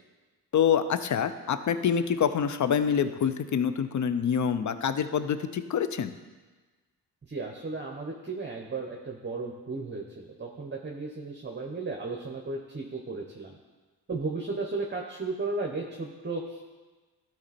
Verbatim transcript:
তো আচ্ছা, আপনার টিমে কি কখনো সবাই মিলে ভুল থেকে নতুন কোনো নিয়ম বা কাজের পদ্ধতি ঠিক করেছেন? জি, আসলে আমাদের টিমে একবার একটা বড় ভুল হয়েছিল। তখন দেখা গিয়েছে যে সবাই মিলে আলোচনা করে ঠিকও করেছিলাম। তো ভবিষ্যতে আসলে কাজ শুরু করার আগে ছোট্ট